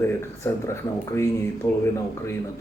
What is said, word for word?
Як в центрах на Україні і половина України